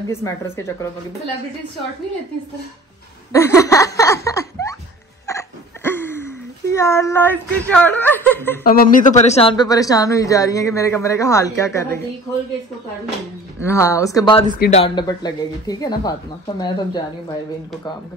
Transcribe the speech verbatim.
किस मैटर्स के चक्करों में सेलिब्रिटीज शॉट नहीं लेती इस तरह। या अल्लाह इसके शॉट में। और मम्मी तो परेशान पे परेशान हुई जा रही है कि मेरे कमरे का हाल क्या कर रही है। खोल के इसको काट। हाँ उसके बाद इसकी डांट डपट लगेगी, ठीक है ना फातिमा। तो मैं तो जा रही हूँ भाई इनको काम